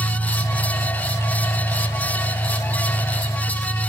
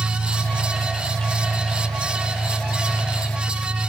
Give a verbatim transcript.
(no speech)